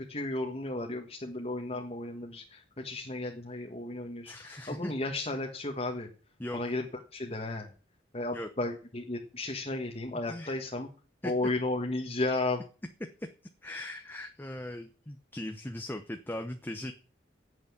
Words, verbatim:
kötü yorumluyorlar. Yok işte böyle oyunlar mı oynanır? Kaç yaşına geldin? Hayır o oyun oynuyorsun. Ama bunun yaşla alakası yok abi. Bana Yok. gelip böyle bir şey deme. he. Veya Yok. ben yetmiş yaşına geleyim ayaktaysam o oyunu oynayacağım. Ay, keyifli bir sohbetti abi. Teşekkür